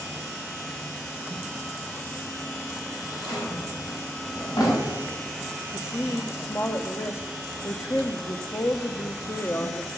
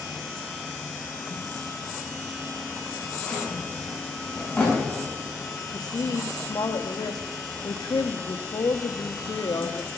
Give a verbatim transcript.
If we, small at risk, we could withhold the due curiosity